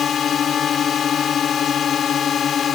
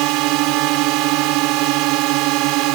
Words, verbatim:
(no speech)